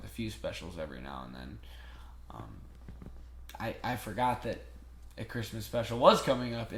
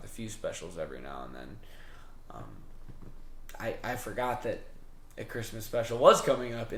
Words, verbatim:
a few specials every now and then. Um, I I forgot that a Christmas special was coming up in